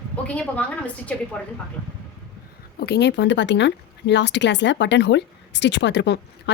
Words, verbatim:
ஓகேங்க, இப்போ வாங்க நம்ம ஸ்டிச் எப்படி போடுறதுன்னு பார்க்கலாம். ஓகேங்க, இப்போ வந்து பார்த்திங்கன்னா லாஸ்ட் கிளாஸில் பட்டன் ஹோல் ஸ்டிச் பார்த்துருப்போம்.